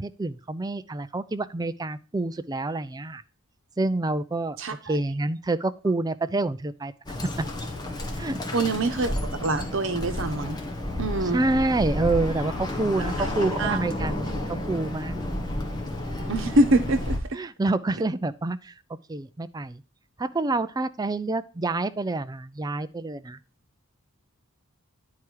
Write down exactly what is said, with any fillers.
เทศอื่นเขาไม่อะไรเขาคิดว่าอเมริกาคูลสุดแล้วอะไรอย่างเงี้ยค่ะซึ่งเราก็โอเคงั้นเธอก็คูลในประเทศของเธอไปจ้ะคุณยังไม่เคยออกจากร้านตัวเองด้วยซ้ำมั้งใช่เออแต่ว่าเขาคูลนะเขาคูลเขาเป็นอเมริกันเขาคูลมากเราก็เลยแบบว่าโอเคไม่ไปถ้าเป็นเราถ้าจะให้เลือกย้ายไปเลยนะย้ายไปเลยนะ